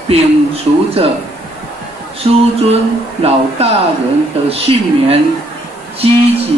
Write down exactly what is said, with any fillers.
秉持着师尊老大人的信念，积极